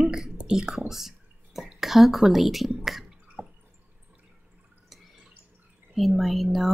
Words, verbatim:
equals calculating. In my note